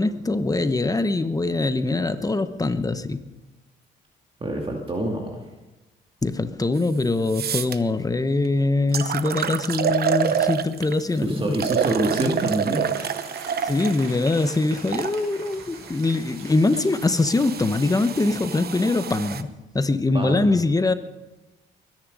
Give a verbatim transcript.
esto voy a llegar y voy a eliminar a todos los pandas, sí. Pero le faltó uno. Le faltó uno, pero fue como re psicópata su, su interpretación. Y su solución también. Sí, literal, así dijo, ya, bueno. Y, y máxima asoció automáticamente, dijo blanco y negro, panda. Así, en volar ni siquiera